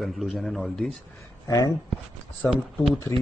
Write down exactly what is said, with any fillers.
conclusion in all these, and some two three